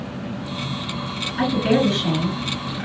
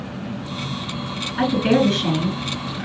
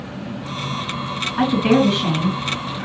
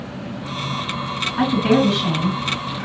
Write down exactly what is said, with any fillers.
I could bear the shame.